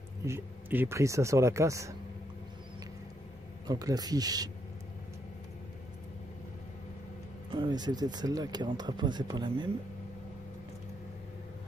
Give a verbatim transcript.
j'ai pris ça sur la casse. Donc la fiche, ah oui, c'est peut-être celle-là qui rentre pas, c'est pas la même.